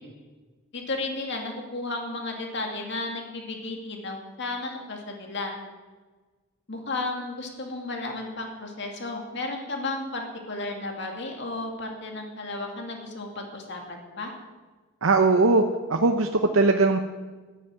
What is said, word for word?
Dito rin nila nakukuha ang mga detalye na nagbibigay linaw sa natuklasan nila. Mukhang gusto mong malaman pang proseso. Meron ka bang partikular na bagay o parte ng kalawakan na gusto mong pag-usapan pa? Ah, oo. Ako gusto ko talagang